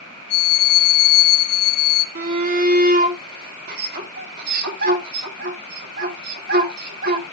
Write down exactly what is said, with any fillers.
(no speech)